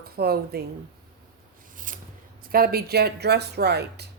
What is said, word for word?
clothing. It's got to be dressed right.